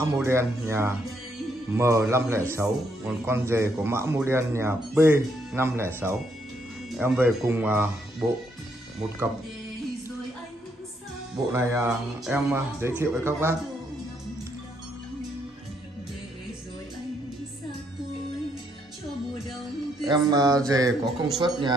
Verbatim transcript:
mô đen nhà M năm không sáu, còn con rể của mã mô đen nhà B năm không sáu. Em về cùng bộ một cặp. Bộ này em giới thiệu với các bác. Em rể có công suất nhà